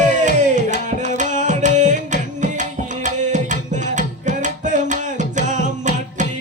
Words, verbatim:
(no speech)